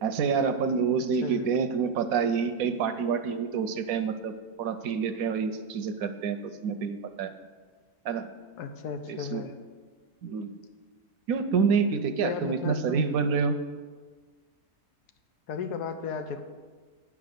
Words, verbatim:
ऐसे यार अपन न्यूज नहीं अच्छा। पीते हैं, तुम्हें पता है, यही कहीं पार्टी वार्टी हुई तो उसी टाइम मतलब थोड़ा पी लेते हैं और ये सब चीजें करते हैं, तो तुम्हें तो ये पता है है ना। अच्छा तो अच्छा। इसमें हम्म, क्यों तुम नहीं पीते तो क्या, यार तुम इतना मतलब शरीफ बन रहे हो। कभी कभार तो यार